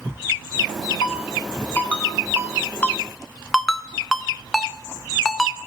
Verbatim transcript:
(no speech)